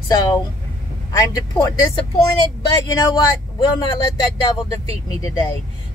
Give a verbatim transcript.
So I'm disappointed, but you know what? Will not let that devil defeat me today.